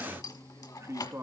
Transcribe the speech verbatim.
Three o'clock.